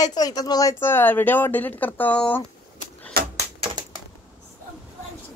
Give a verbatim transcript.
इथंच बघायचं. Video delete करतो.